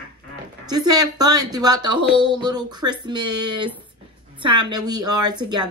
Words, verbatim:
just have fun throughout the whole little Christmas time that we are together.